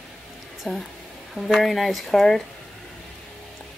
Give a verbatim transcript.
It's a, a very nice card.